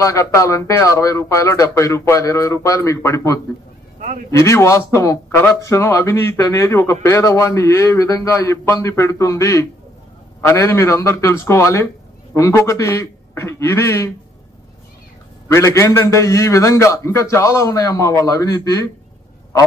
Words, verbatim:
కట్టాలంటే అరవై రూపాయలు డెబ్బై రూపాయలు ఇరవై రూపాయలు మీకు పడిపోద్ది. ఇది వాస్తవం. కరప్షన్ అవినీతి అనేది ఒక పేదవాడిని ఏ విధంగా ఇబ్బంది పెడుతుంది అనేది మీరు అందరు తెలుసుకోవాలి. ఇంకొకటి ఇది వీళ్ళకేంటంటే ఈ విధంగా ఇంకా చాలా ఉన్నాయమ్మా వాళ్ళ అవినీతి.